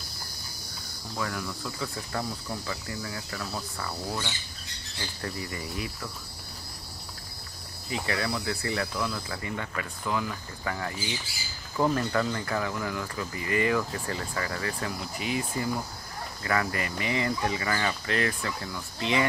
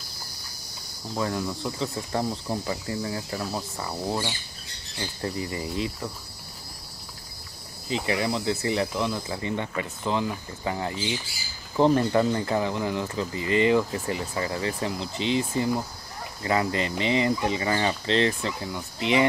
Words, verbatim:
Bueno, nosotros estamos compartiendo en esta hermosa hora este videíto y queremos decirle a todas nuestras lindas personas que están allí comentando en cada uno de nuestros videos que se les agradece muchísimo, grandemente, el gran aprecio que nos tienen.